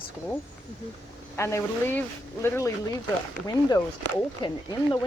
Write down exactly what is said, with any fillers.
school, mm-hmm. and they would leave, literally leave the windows open in the